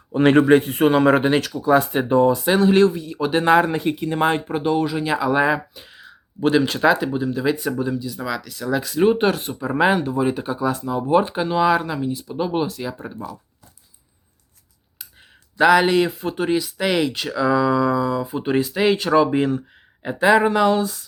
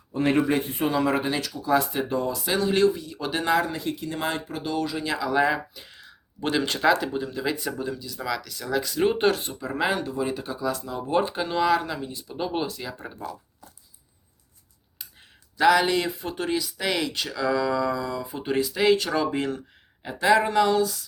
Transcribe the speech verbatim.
Вони люблять цю номер одиничку класти до синглів одинарних, які не мають продовження, але будемо читати, будемо дивитися, будемо дізнаватися. Лекс Лютер, Супермен, доволі така класна обгортка нуарна, мені сподобалося, я придбав. Далі Futurist Age, uh, Futurist Age, Robin Eternals,